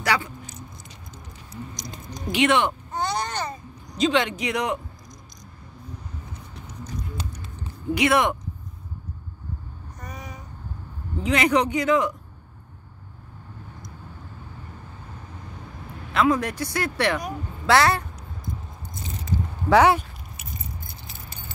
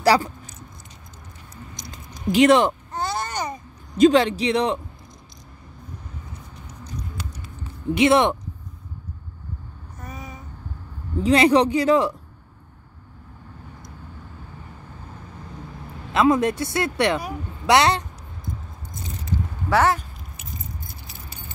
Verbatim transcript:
Stop. Get up. You better get up. Get up. You ain't gonna get up. I'm gonna let you sit there. Bye. Bye.